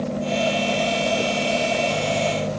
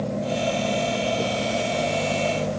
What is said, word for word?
(no speech)